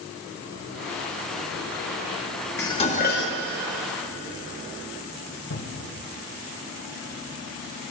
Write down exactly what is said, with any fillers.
(no speech)